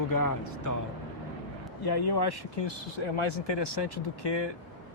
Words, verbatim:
lugares e tal. E aí eu acho que isso é mais interessante do que